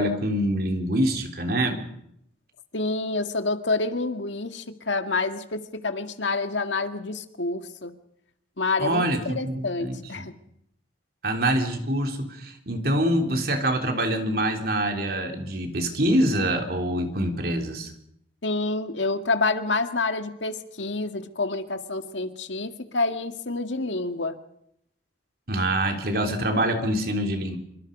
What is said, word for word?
trabalha com linguística, né? Sim, eu sou doutora em linguística, mais especificamente na área de análise do discurso. Uma área muito Olha que interessante. interessante. Análise de discurso. Então, você acaba trabalhando mais na área de pesquisa ou com empresas? Sim, eu trabalho mais na área de pesquisa, de comunicação científica e ensino de língua. Ah, que legal. Você trabalha com ensino de língua.